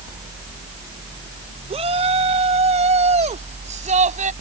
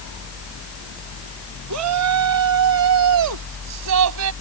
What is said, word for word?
Woo! So